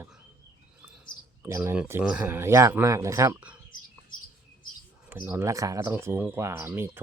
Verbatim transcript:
อย่างนั้นจึงหายากมากนะครับเป็นนนราคาก็ต้องสูงกว่ามีด